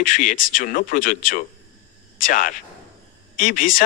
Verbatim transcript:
Three এর জন্য প্রযোজ্য। চার, ই ভিসা